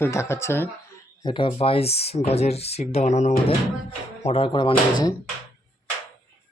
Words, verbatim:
দেখাচ্ছে এটা বাইশ গজের সিকদা বানানো আমাদের অর্ডার করে বানিয়েছে।